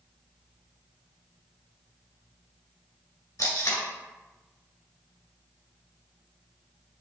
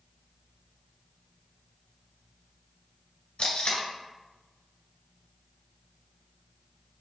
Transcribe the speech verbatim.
(no speech)